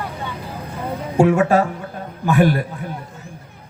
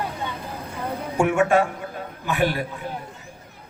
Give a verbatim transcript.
പുൽവട്ട മഹല്ല്